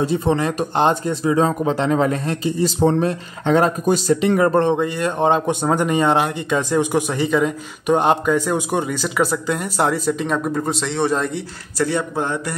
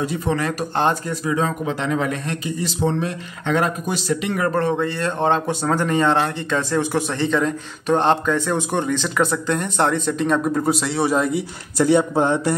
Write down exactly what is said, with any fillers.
जी phone है। तो आज के इस वीडियो में आपको बताने वाले हैं कि इस फ़ोन में अगर आपकी कोई सेटिंग गड़बड़ हो गई है और आपको समझ नहीं आ रहा है कि कैसे उसको सही करें, तो आप कैसे उसको रीसेट कर सकते हैं। सारी सेटिंग आपकी बिल्कुल सही हो जाएगी। चलिए आपको बता देते हैं